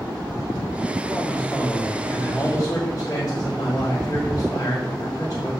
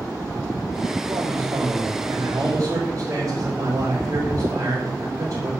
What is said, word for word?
All the circumstances of my life, they're conspiring.